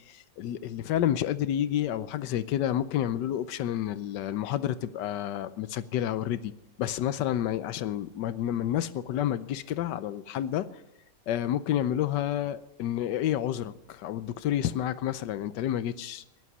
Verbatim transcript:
ال- اللي فعلا مش قادر يجي او حاجه زي كده، ممكن يعملوا له اوبشن ان ال- المحاضره تبقى متسجله اوريدي، بس مثلا ما ي- عشان ما ما الناس كلها ما تجيش كده على الحال ده. آه، ممكن يعملوها ان ايه عذرك، او الدكتور يسمعك مثلا انت ليه ما جيتش.